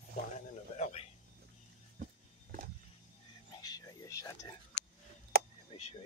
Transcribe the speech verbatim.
flying in the valley. Let me show you something. Let me show you.